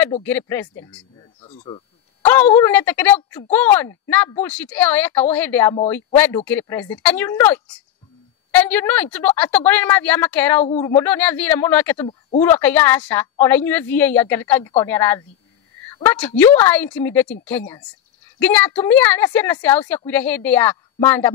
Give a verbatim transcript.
go get a president. That's true. Oh, who need to go on? Now bullshit. Where do get a president? And you know it. And you know it. To go in my Yama Kera, who Modonia Villa Monoket Urokayasha, or I knew a V A. But you are intimidating Kenyans. Ginya to me, unless you say, Manda